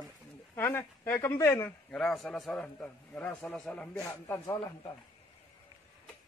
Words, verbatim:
Ana, eh kembali. Ngara salah salah entar. Ngara salah salah biha entar salah entar.